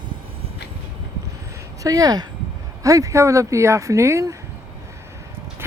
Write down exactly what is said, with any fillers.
So yeah, I hope you have a lovely afternoon.